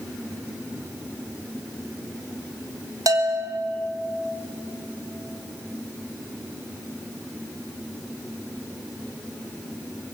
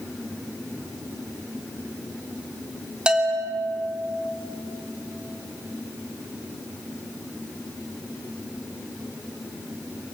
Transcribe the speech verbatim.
(no speech)